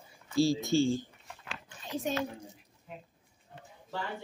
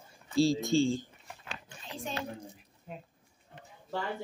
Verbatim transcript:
E T. Hey, Sam. Bye.